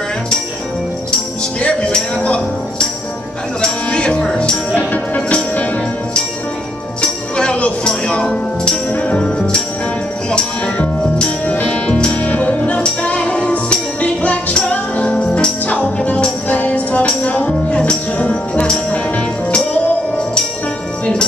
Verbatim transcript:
You scared me, man. I thought, I didn't know that was me at first. We're gonna have a little fun, y'all. Come on. Rolling up fast in a big black truck, talking all fast, talking all kind of junk.